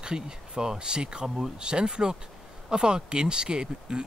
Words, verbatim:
krig for at sikre mod sandflugt og for at genskabe øen